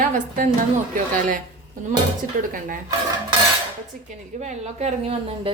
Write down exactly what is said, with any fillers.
അവസ്ഥ എന്താണെന്ന് നോക്കി നോക്കാം അല്ലേ. ഒന്ന് മറിച്ചിട്ട് കൊടുക്കണ്ടേ. അപ്പോൾ ചിക്കനിലേക്ക് വെള്ളമൊക്കെ ഇറങ്ങി വന്നിട്ടുണ്ട്.